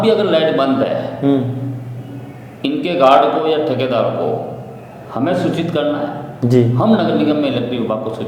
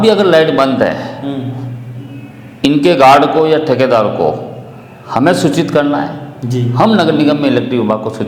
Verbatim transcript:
भी अगर लाइट बंद है, इनके गार्ड को या ठेकेदार को हमें सूचित करना है जी। हम नगर निगम में इलेक्ट्रिक विभाग को